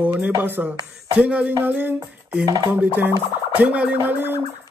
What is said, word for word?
Nebasa, ting-a-ling-a-ling, incompetence, ting-a-ling-a-ling,